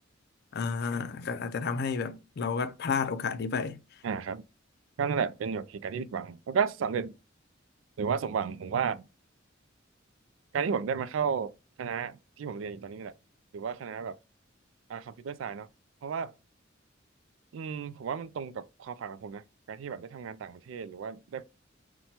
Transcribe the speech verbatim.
อ่าก็อาจจะทำให้แบบเราก็พลาดโอกาสนี้ไปอ่าครับก็นั่นแหละเป็นแบบเหตุการณ์ที่ผิดหวังแล้วก็สำเร็จหรือว่าสมหวังผมว่าการที่ผมได้มาเข้าคณะที่ผมเรียนอยู่ตอนนี้นี่แหละหรือว่าคณะแบบอ่าคอมพิวเตอร์ไซน์เนาะเพราะว่าอืมผมว่ามันตรงกับความฝันของผมนะการที่แบบได้ทำงานต่างประเทศหรือว่าได้